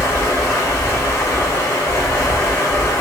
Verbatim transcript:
(no speech)